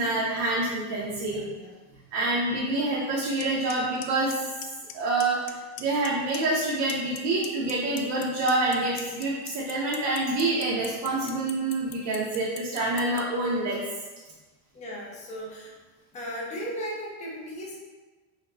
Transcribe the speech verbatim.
our hands, we can say. And degree help us to get a job because uh, they had made us to get degree to get a good job and get good settlement and be a responsible, we can say, to stand on our own legs. Yeah, so uh, do you like activities?